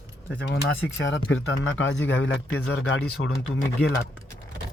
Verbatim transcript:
त्याच्यामुळे नाशिक शहरात फिरताना काळजी घ्यावी लागते. जर गाडी सोडून तुम्ही गेलात